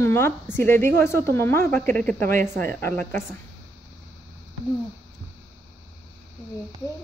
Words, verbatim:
Mamá, si le digo eso a tu mamá, va a querer que te vayas a, a la casa. No.